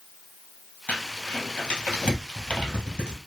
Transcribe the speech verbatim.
(no speech)